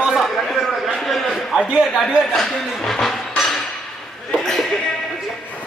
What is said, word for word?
അടിവരട്ടെ അടിവരട്ടെ അടിവരട്ടെ